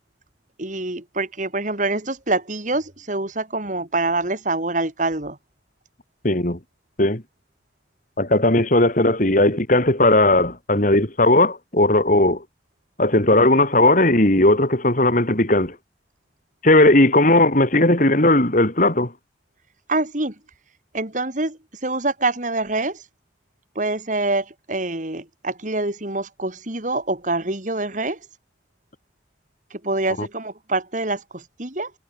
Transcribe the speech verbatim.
Y porque, por ejemplo, en estos platillos se usa como para darle sabor al caldo. Fino, sí. Acá también suele ser así. Hay picantes para añadir sabor o, ro- o acentuar algunos sabores y otros que son solamente picantes. Chévere. ¿Y cómo me sigues describiendo el, el plato? Ah, sí. Entonces se usa carne de res, puede ser, eh, aquí le decimos cocido o carrillo de res, que podría Ajá. ser como parte de las costillas.